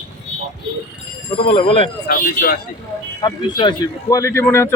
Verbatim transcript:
কত বলে বলেন? ছাব্বিশশো আশি। ছাব্বিশশো আশি কোয়ালিটি মনে হচ্ছে